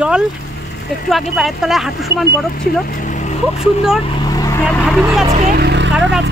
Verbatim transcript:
জল একটু আগে পায়ের তলায় হাঁটু সমান বরফ ছিল, খুব সুন্দর। ভাবিনি আজকে, কারণ আজকে